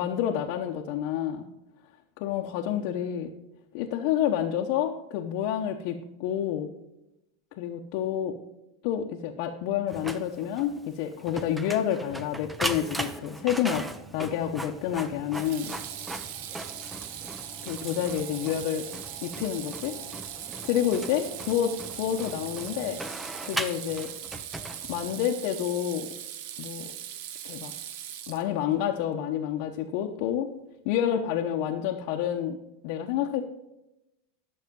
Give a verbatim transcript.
만들어 나가는 거잖아. 그런 과정들이 일단 흙을 만져서 그 모양을 빚고, 그리고 또 또 이제 마, 모양을 만들어지면 이제 거기다 유약을 발라 매끈해지게, 색이 나, 나게 하고 매끈하게 하는 그 도자기에 이제 유약을 입히는 거지. 그리고 이제 부어, 부어서 나오는데, 그게 이제 만들 때도 뭐 막 많이 망가져, 많이 망가지고, 또 유약을 바르면 완전 다른, 내가 생각할